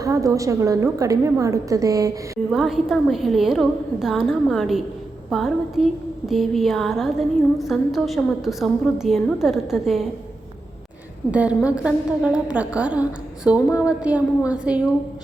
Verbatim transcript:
ದೋಷಗಳನ್ನು ಕಡಿಮೆ ಮಾಡುತ್ತದೆ. ವಿವಾಹಿತ ಮಹಿಳೆಯರು ದಾನ ಮಾಡಿ. ಪಾರ್ವತಿ ದೇವಿಯ ಆರಾಧನೆಯು ಸಂತೋಷ ಮತ್ತು ಸಮೃದ್ಧಿಯನ್ನು ತರುತ್ತದೆ. ಧರ್ಮಗ್ರಂಥಗಳ ಪ್ರಕಾರ ಸೋಮಾವತಿ ಅಮಾವಾಸ್ಯೆಯು